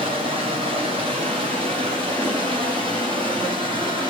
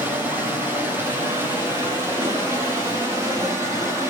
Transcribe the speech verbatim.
(no speech)